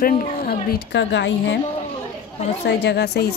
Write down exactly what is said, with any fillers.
Different breed का गाय है। बहुत सारी जगह से